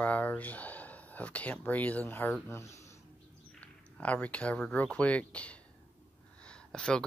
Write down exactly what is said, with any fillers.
Hours of can't breathe and hurting. I recovered real quick. I feel